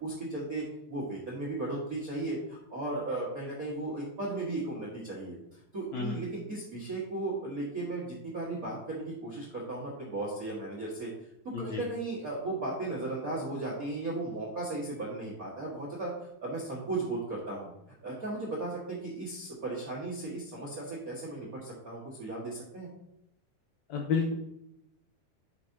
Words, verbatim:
उसके चलते वो वेतन में भी बढ़ोतरी चाहिए और अ, कहीं न कहीं वो एक पद में भी एक उन्नति चाहिए। तो हुँ, इन हुँ। लेकिन इस विषय को लेके मैं जितनी बार भी बात करने की कोशिश करता हूँ ना अपने बॉस से या मैनेजर से, तो कहीं जी। न कहीं अ, वो बातें नज़रअंदाज हो जाती हैं या वो मौका सही से बन नहीं पाता है। बहुत ज़्यादा अ, मैं संकोच बोध करता हूँ। अ, क्या मुझे बता सकते हैं कि इस परेशानी से, इस समस्या से कैसे मैं निपट सकता हूँ? कोई सुझाव दे सकते हैं? अ, बिल्कुल।